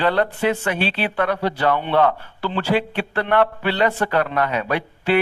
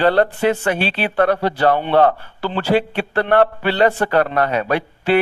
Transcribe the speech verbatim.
गलत से सही की तरफ जाऊंगा तो मुझे कितना प्लस करना है भाई।